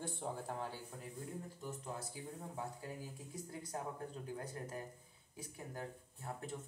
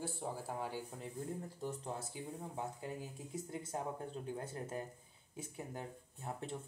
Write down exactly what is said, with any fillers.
स्वागत है हमारे एक नई वीडियो में। तो दोस्तों आज की वीडियो में हम बात करेंगे कि किस तरीके से आप अपना जो डिवाइस रहता है इसके अंदर यहाँ पे जो